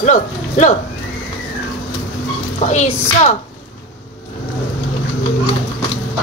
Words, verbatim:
Loh, loh. Kok iso?